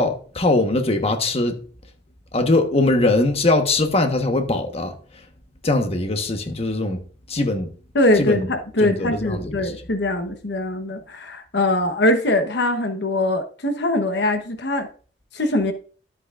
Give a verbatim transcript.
靠我们的嘴巴吃啊，就我们人是要吃饭他才会饱的，这样子的一个事情，就是这种基本对基本对，他对他是对是这样的，是这样的，呃，而且它很多就是它很多 A I 就是它是什么